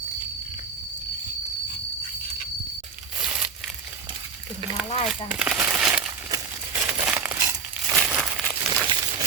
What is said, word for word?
ถึงมาไล่กัน